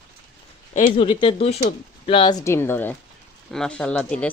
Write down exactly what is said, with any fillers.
এই ঝুড়িতে দুইশো প্লাস ডিম ধরে, মাশাআল্লাহ দিলে